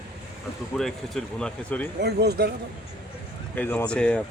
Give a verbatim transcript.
আর দুপুরে খিচুড়ি, ভুনা খিচুড়ি। এই যে আমাদের